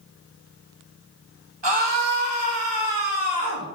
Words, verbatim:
(no speech)